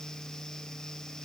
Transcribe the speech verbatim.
(no speech)